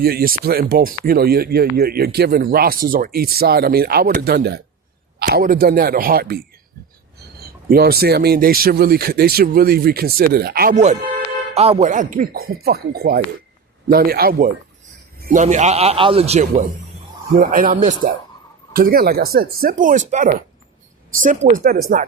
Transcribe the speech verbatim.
you're splitting both, you know, you're, you're, you're giving rosters on each side. I mean, I would have done that. I would have done that in a heartbeat. You know what I'm saying? I mean, they should really, they should really reconsider that. I would. I would. I'd be fucking quiet. You know what I mean? I would. You know what I mean? I, I, I legit would. You know, and I miss that. Because again, like I said, simple is better. Simple is better. It's not